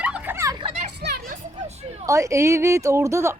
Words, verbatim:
Bakın arkadaşlar nasıl koşuyor. Ay evet orada da